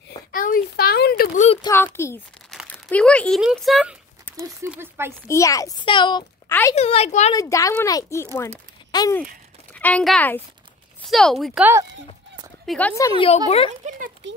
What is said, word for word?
And we found the blue Takis. We were eating some. They're super spicy. Yeah, so I just like want to die when I eat one. And and guys, so we got we got oh some yogurt. God,